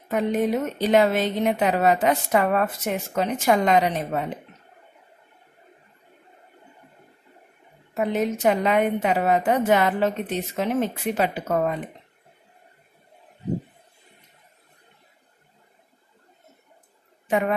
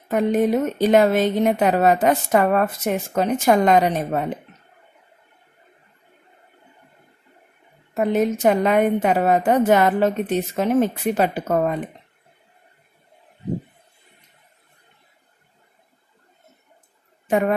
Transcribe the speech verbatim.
పల్లీలు ఇలా వేగిన తర్వాత స్టవ్ ఆఫ్ చేసుకొని చల్లారనివ్వాలి. పల్లీలు చల్లారిన తర్వాత జార్లోకి తీసుకొని మిక్సీ పట్టుకోవాలి. తర్వాత